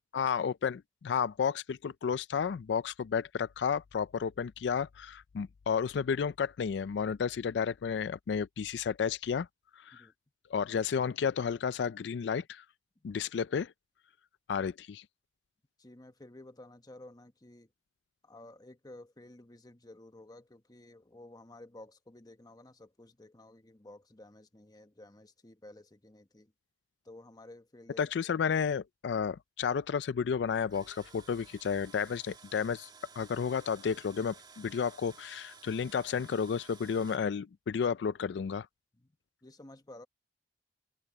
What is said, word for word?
हाँ ओपन, हाँ बॉक्स बिल्कुल क्लोज था। बॉक्स को बेड पे रखा, प्रॉपर ओपन किया। म- और उसमें वीडियो कट नहीं है, मॉनिटर सीधा डायरेक्ट मैंने अपने पीसी से अटैच किया। जी। और जैसे ऑन किया तो हल्का सा ग्रीन लाइट डिस्प्ले पे आ रही थी। जी मैं फिर भी बताना चाह रहा हूँ ना कि आ, एक फील्ड विजिट ज़रूर होगा, क्योंकि वो हमारे बॉक्स को भी देखना होगा ना, सब कुछ देखना होगा कि बॉक्स डैमेज नहीं है, डैमेज थी पहले से कि नहीं थी। तो वो हमारे फील्ड तो एक्चुअली सर मैंने अ, चारों तरफ से वीडियो बनाया, बॉक्स का फोटो भी खींचा है। डैमेज नहीं, डैमेज अगर होगा तो आप देख लोगे। मैं वीडियो आपको, जो लिंक आप सेंड करोगे उस पर वीडियो में वीडियो अपलोड कर दूंगा। जी समझ पा रहा हूँ।